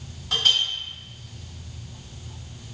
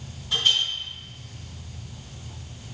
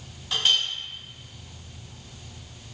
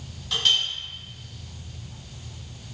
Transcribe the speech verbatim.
(no speech)